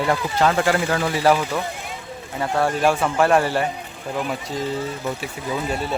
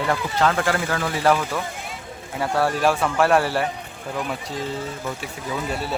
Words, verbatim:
पहिला खूप छान प्रकारे मित्रांनो लिलाव होतो आणि आता लिलाव संपायला आलेला आहे. सर्व मच्छी बहुतेक घेऊन गेलेले आहे.